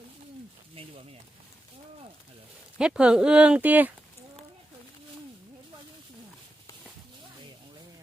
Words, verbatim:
เฮ็ดเพิงเอื้องตี